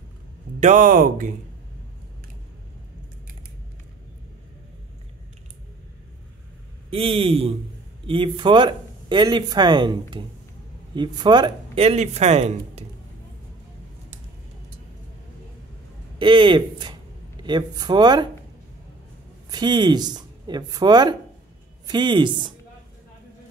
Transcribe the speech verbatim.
dog, E, E for elephant, E for elephant, F, F for fish, F for fish,